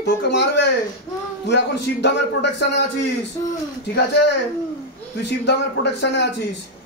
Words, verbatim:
তোকে মারবে, তুই এখন শিবধামের প্রোটেকশনে আছিস, ঠিক আছে? তুই শিবধামের প্রোটেকশনে আছিস।